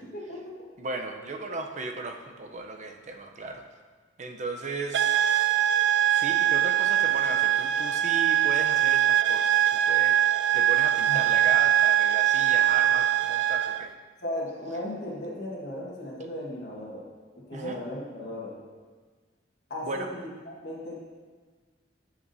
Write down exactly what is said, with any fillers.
Bueno, yo conozco, yo conozco un poco de lo que es el tema, claro. Entonces, sí, ¿y qué otras cosas te pones a hacer? Tú, tú sí puedes hacer estas cosas. Tú puedes, te pones a pintar la casa, arreglar sillas, armas, montas o qué. O sea, realmente entender que el inodoro es el del inodoro. ¿Y qué es el Ujú. inodoro? Hacer Bueno, literalmente